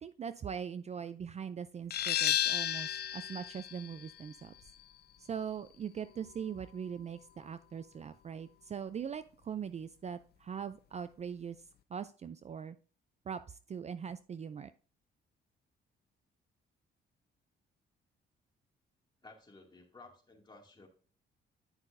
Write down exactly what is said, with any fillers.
think that's why I enjoy behind the scenes footage almost as much as the movies themselves. So you get to see what really makes the actors laugh, right? So do you like comedies that have outrageous costumes or props to enhance the humor? Absolutely. Props and costume